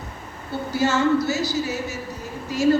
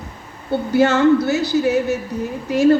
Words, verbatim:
उभ्यां द्वे शिरे वेद्ये तेन